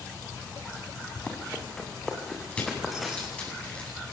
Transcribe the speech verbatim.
(no speech)